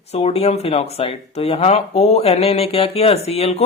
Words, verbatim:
Sodium phenoxide. तो यहाँ O N A ने क्या किया, सी एल को